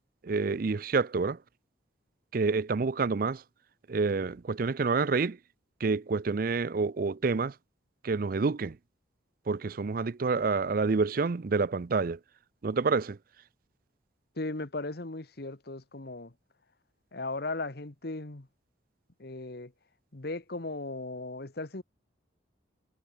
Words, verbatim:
eh, y es cierto, ¿verdad? Que estamos buscando más eh, cuestiones que nos hagan reír que cuestiones o, o temas que nos eduquen, porque somos adictos a, a- a la diversión de la pantalla. ¿No te parece? Sí, me parece muy cierto. Es como ahora la gente eh, ve como estar